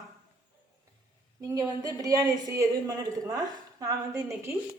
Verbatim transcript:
நீங்கள் வந்து பிரியாணி அரிசி எது வேணுமாலும் எடுத்துக்கலாம். நான் வந்து இன்றைக்கி